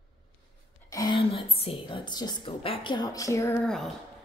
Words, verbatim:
And let's see, let's just go back out here. I'll